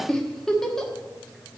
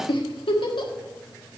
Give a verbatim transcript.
(no speech)